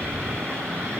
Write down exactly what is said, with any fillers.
(no speech)